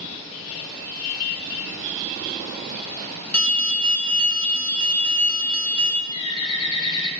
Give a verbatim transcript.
(no speech)